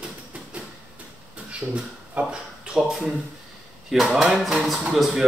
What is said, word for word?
Schön abtropfen hier rein. Sehen zu, dass wir